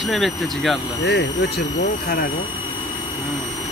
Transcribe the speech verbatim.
Albatta jigarlar. E, o'chirg'on, qaragon.